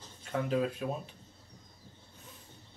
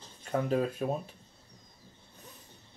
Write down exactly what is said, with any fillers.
Can do if you want.